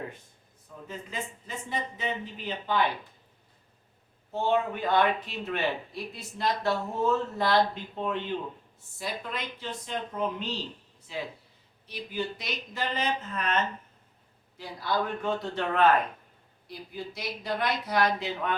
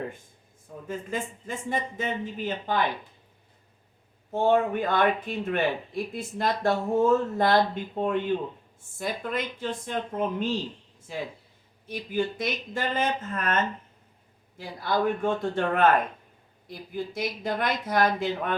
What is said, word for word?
So let's, let's not there be a fight. For we are kindred. It is not the whole land before you. Separate yourself from me, he said. If you take the left hand, then I will go to the right. If you take the right hand, then I